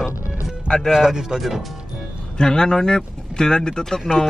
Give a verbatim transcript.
ada setuju, setuju. Jangan no, ini jalan ditutup no.